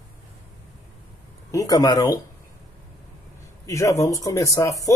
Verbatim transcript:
um camarão e já vamos começar a